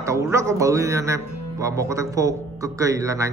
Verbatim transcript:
Tủ rất có bự nha anh em, và một cái thân phô cực kỳ là nặng.